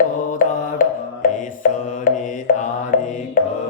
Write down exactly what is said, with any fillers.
보다가 있음이 아니거든.